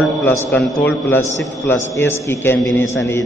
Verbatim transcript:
plus control plus shift plus S की combination is